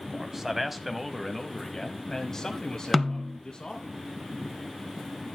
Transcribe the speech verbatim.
Of course, I've asked them over and over again, and something was said about disarmament.